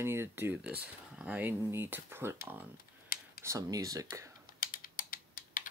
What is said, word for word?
I need to do this. I need to put on some music.